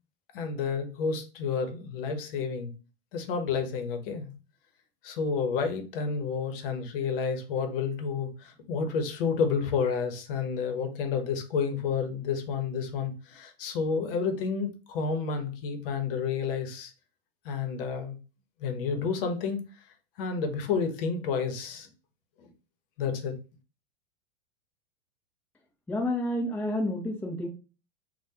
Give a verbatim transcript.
and there goes to your life saving. That's not life saving, okay? So wait and watch and realize what will do, what was suitable for us, and uh, what kind of this going for this one, this one. So everything calm and keep and realize, and uh, when you do something, and before you think twice, that's it. Yeah, man, I, I have noticed something.